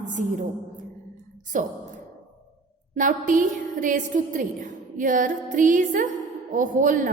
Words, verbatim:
zero. So now t raised to three. Here three is a, a whole number.